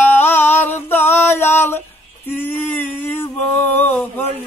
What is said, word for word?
दयाल की वो